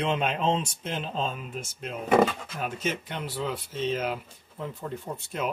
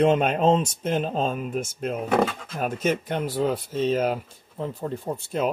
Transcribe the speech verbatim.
Doing my own spin on this build. Now the kit comes with a uh, one forty-fourth scale